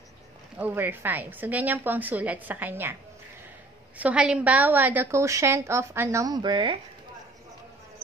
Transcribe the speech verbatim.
over five. So, ganyan po ang sulat sa kanya. So, halimbawa, the quotient of a number